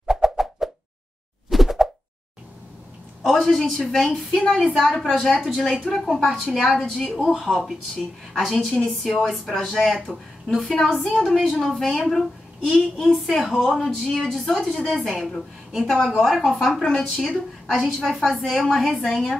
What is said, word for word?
Hoje a gente vem finalizar o projeto de leitura compartilhada de O Hobbit. A gente iniciou esse projeto no finalzinho do mês de novembro e encerrou no dia dezoito de dezembro. Então agora, conforme prometido, a gente vai fazer uma resenha